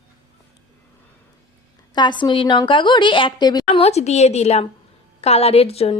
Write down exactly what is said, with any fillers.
কাশ্মীরি লঙ্কা গুঁড়ি এক টেবিল চামচ দিয়ে দিলাম কালারের জন্য।